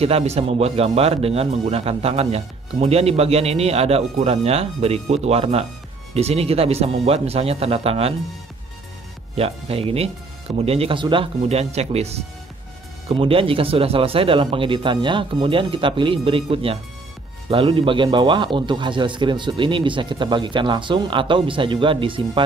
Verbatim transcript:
kita bisa membuat gambar dengan menggunakan tangan ya. Kemudian di bagian ini ada ukurannya, berikut warna. Di sini kita bisa membuat misalnya tanda tangan ya, kayak gini. Kemudian jika sudah, kemudian checklist. Kemudian jika sudah selesai dalam pengeditannya, kemudian kita pilih berikutnya. Lalu di bagian bawah untuk hasil screenshot ini bisa kita bagikan langsung atau bisa juga disimpan